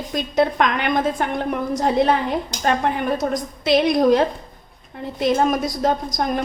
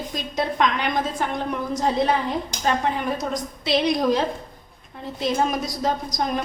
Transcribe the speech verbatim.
पीठ तर पाण्यामध्ये चांगलं मळून झालेलं आहे. आता आपण ह्यामध्ये थोडंसं तेल घेऊयात आणि तेलामध्ये सुद्धा आपण चांगलं